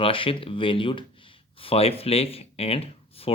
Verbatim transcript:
Rashid valued five lakh and